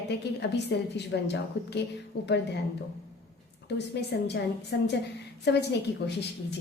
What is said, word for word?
कहते हैं कि अभी सेल्फिश बन जाओ, खुद के ऊपर ध्यान दो, तो उसमें समझा समझ समझने की कोशिश कीजिए।